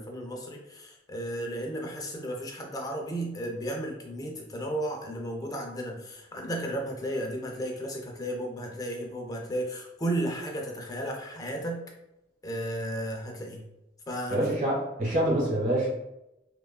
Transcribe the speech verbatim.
الفن المصري، آه، لان بحس ان مفيش حد عربي آه، بيعمل كميه التنوع اللي موجود عندنا. عندك الراب هتلاقي قديم، هتلاقي كلاسيك، هتلاقي بوب، هتلاقي هيب هوب، هتلاقي كل حاجه تتخيلها في حياتك آه، هتلاقيها. ف يا باشا الشعب الشعب المصري يا باشا